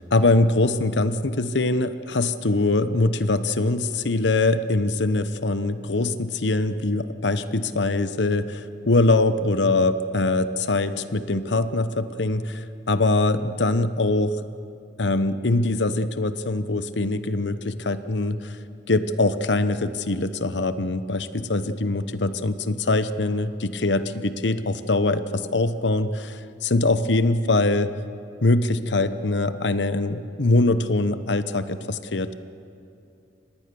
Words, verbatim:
Aber im Großen und Ganzen gesehen, hast du Motivationsziele im Sinne von großen Zielen wie beispielsweise Urlaub oder, äh, Zeit mit dem Partner verbringen, aber dann auch, ähm, in dieser Situation, wo es wenige Möglichkeiten gibt, auch kleinere Ziele zu haben, beispielsweise die Motivation zum Zeichnen, die Kreativität, auf Dauer etwas aufbauen, sind auf jeden Fall Möglichkeiten, einen monotonen Alltag etwas kreat